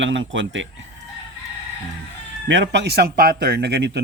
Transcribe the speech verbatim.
lang ng konti. Meron pang isang pattern na ganito